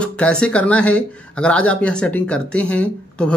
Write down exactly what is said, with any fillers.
कैसे करना है, अगर आज आप यह सेटिंग करते हैं तो